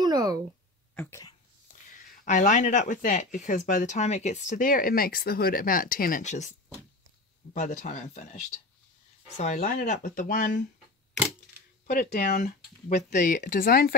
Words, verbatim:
Uno. Okay. I line it up with that because by the time it gets to there, it makes the hood about ten inches by the time I'm finished. So I line it up with the one, put it down with the design